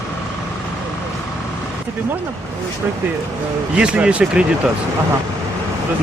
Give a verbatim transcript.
Тобі можна пройти? Если есть аккредитация. Ага.